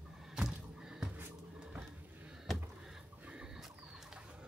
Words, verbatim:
(no speech)